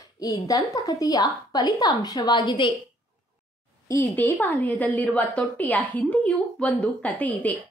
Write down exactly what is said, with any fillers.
ಈ ದಂತಕಥೆಯ ಫಲಿತಾಂಶವಾಗಿದೆ. ಈ ದೇವಾಲಯದಲ್ಲಿರುವ ತೊಟ್ಟಿಯ ಹಿಂದೆಯೂ ಒಂದು ಕಥೆ ಇದೆ.